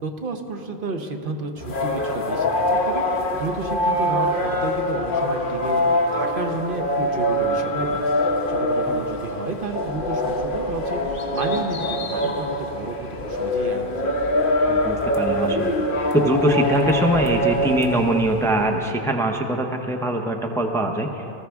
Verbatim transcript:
তথ্য অস্পষ্টতার সিদ্ধান্ত ঝুঁকি কিছুটা বেশি থাকে। তবে দ্রুত সিদ্ধান্ত নেওয়ার ক্ষমতা কিন্তু অনেক সময় টিমের থাকার জন্য একটু জরুরি বিষয় হয়ে থাকে। জনবহুল যদি হয় তাহলে দ্রুত সংশোধন বা হচ্ছে মানিয়ে নিতে যদি পারে তাহলে কিন্তু বড় ক্ষতিগুলো সহজেই এড়ানো যায়। বুঝতে পারলাম আসলে। তো দ্রুত সিদ্ধান্তের সময় এই যে টিমের নমনীয়তা আর শেখার মানসিকতা থাকলে ভালো তো একটা ফল পাওয়া যায়।